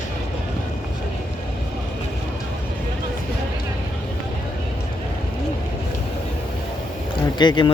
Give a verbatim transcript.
কে কে